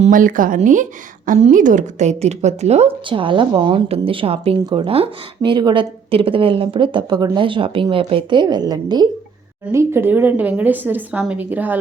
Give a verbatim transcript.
బొమ్మలు కానీ అన్నీ దొరుకుతాయి తిరుపతిలో. చాలా బాగుంటుంది షాపింగ్ కూడా. మీరు కూడా తిరుపతి వెళ్ళినప్పుడు తప్పకుండా షాపింగ్ వైపు అయితే వెళ్ళండి. ఇక్కడ చూడండి వెంకటేశ్వర స్వామి విగ్రహాలు